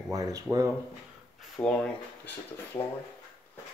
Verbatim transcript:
white as well. Flooring, this is the flooring.